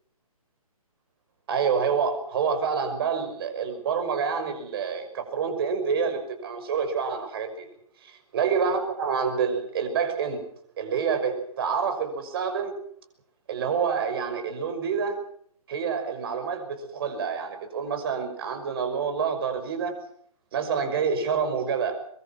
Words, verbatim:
ايوه، هو هو فعلا بقى ال- البرمجه يعني ال- كفرونت اند هي اللي بتبقى مسؤوله شويه عن الحاجات دي. نيجي بقى مثلا عند ال- الباك اند اللي هي بتعرف المستخدم اللي هو يعني اللون دي ده، هي المعلومات بتدخل لها. يعني بتقول مثلا عندنا اللون الاخضر دي ده مثلا جاي اشاره موجبه،